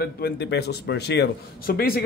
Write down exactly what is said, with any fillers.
twenty pesos per share. So basically